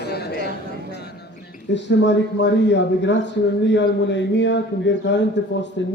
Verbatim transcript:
Esse Maria, Maria, bi grazia mia al Muleimia, convierta ente poste